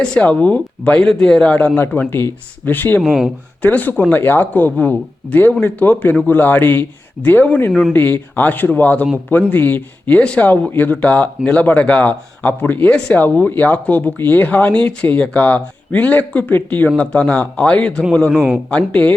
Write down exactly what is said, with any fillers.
ఏశావు బయలుదేరాడన్నటువంటి విషయము తెలుసుకున్న యాకోబు దేవునితో పెనుగులాడి దేవుని నుండి ఆశీర్వాదము పొంది ఏశావు ఎదుట నిలబడగా, అప్పుడు ఏశావు యాకోబుకు ఏ హాని చేయక విల్లెక్కు పెట్టి ఉన్న తన ఆయుధములను అంటే